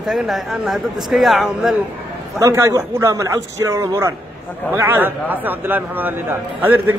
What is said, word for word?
تاغنا أنا ضد إسكيا عمل ضل كاي wax ku dhaamal cawska shilay wala booraan magacaada Xasan Cabdullaahi Maxamed Ali Daa